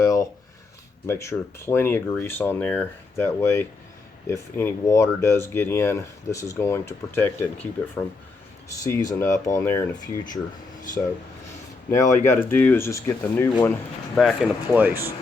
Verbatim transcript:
well. Make sure plenty of grease on there. That way, if any water does get in, this is going to protect it and keep it from seizing up on there in the future. So now all you got to do is just get the new one back into place.